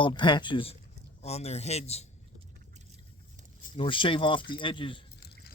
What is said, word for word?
bald patches on their heads, nor shave off the edges